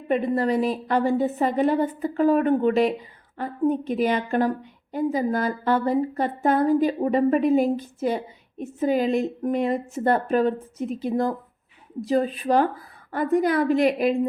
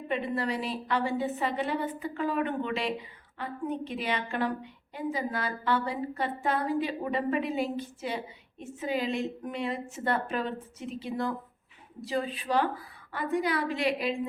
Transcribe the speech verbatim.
പെടുന്നവനെ അവൻ്റെ സകല വസ്തുക്കളോടും കൂടെ അഗ്നിക്കിരയാക്കണം. എന്തെന്നാൽ അവൻ കർത്താവിൻ്റെ ഉടമ്പടി ലംഘിച്ച് ഇസ്രയേലിൽ മ്ലേച്ഛത പ്രവർത്തിച്ചിരിക്കുന്നു. ജോഷുവ അതിരാവിലെ എഴുന്ന